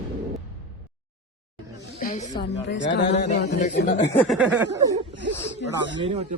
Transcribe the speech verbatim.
sunrise കാണാൻ